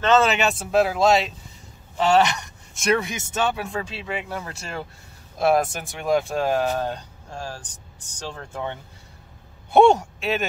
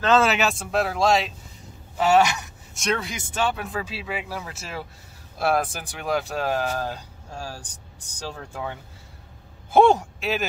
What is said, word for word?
Now that I got some better light, uh, should we stopping for pee break number two uh, since we left uh, uh, Silverthorne? Whew, it is.